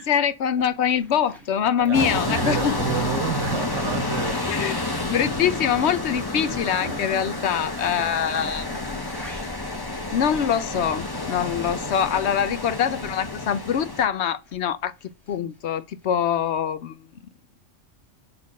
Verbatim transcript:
iniziare con, con il botto, mamma mia, una cosa bruttissima, molto difficile anche in realtà. Eh, non lo so, non lo so. Allora, ricordato per una cosa brutta, ma fino a che punto? Tipo,